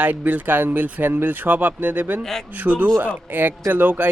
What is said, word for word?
light bill, current bill, fan বিল সব আপনি দেবেন, শুধু একটা লোক